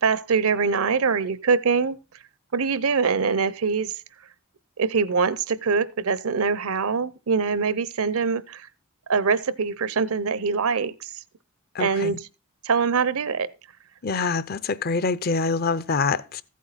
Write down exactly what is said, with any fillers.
fast food every night, or are you cooking? What are you doing? And if he's if he wants to cook but doesn't know how, you know, maybe send him a recipe for something that he likes and Okay. tell him how to do it. Yeah, that's a great idea. I love that.